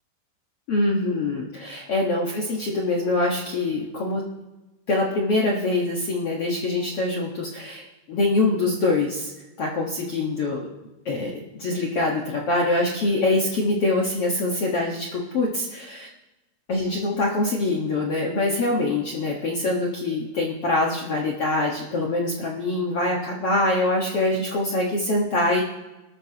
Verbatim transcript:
Uhum. É, não, faz sentido mesmo. Eu acho que como pela primeira vez, assim, né, desde que a gente tá juntos, nenhum dos dois tá conseguindo, eh, desligar do trabalho, eu acho que é isso que me deu, assim, essa ansiedade, tipo: "Puts, a gente não tá conseguindo", né. Mas realmente, né, pensando que tem prazo de validade, pelo menos pra mim, vai acabar, eu acho que a gente consegue sentar e